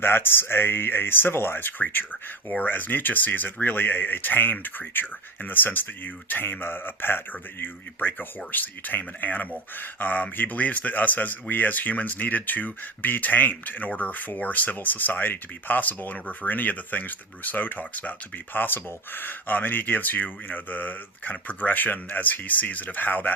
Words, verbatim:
that's a, a civilized creature, or as Nietzsche sees it, really a, a tamed creature, in the sense that you tame a, a pet, or that you, you break a horse, that you tame an animal. Um, he believes that us as we as humans needed to be tamed in order for civil society to be possible, in order for any of the things that Rousseau talks about to be possible. Um, and he gives you, you know, the kind of progression as he sees it of how that